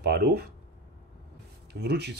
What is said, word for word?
Padów. Wrócić